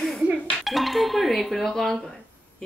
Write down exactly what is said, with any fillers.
絶対これレイクでわからんくない？